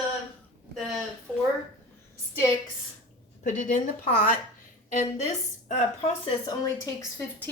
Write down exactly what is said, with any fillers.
the, the four sticks, put it in the pot, and this uh, process only takes fifteen